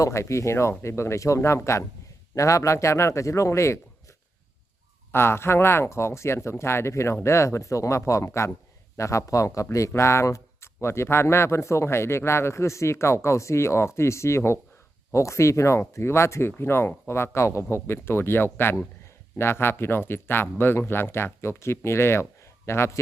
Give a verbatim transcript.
ต้องให้พี่ให้น้องได้เบิ่งได้ชมน้ำกันนะครับหลังจากนั้นก็จะลงเลขอ่าข้างล่างของเซียนสมชายได้พี่น้องเด้อเพิ่นส่งมาพร้อมกันนะครับพร้อมกับเลขล่างงวดที่ผ่านมาเพิ่นส่งให้เลขล่างก็คือสี่เก้าเก้าสี่ออกที่สี่หกหกสี่พี่น้องถือว่าถือพี่น้องเพราะว่าเก้ากับหกเป็นตัวเดียวกันนะครับพี่น้องติดตามเบิ่งหลังจากจบคลิปนี้แล้วนะครับ